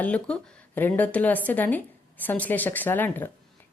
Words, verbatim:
హల్లుకు రెండొత్తులు వస్తే దాన్ని సంశ్లేష అక్షరాలు అంటారు.